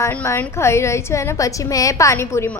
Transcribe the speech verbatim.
માંડ માંડ ખાઈ રહી છું અને પછી મેં પાણીપુરી